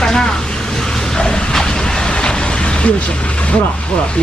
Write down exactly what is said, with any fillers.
ったな。よいしょ。ほらほら。